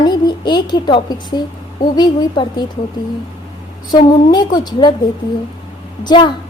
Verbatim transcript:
कहानी भी एक ही टॉपिक से उबी हुई प्रतीत होती है। सो मुन्ने को झिड़क देती है, जा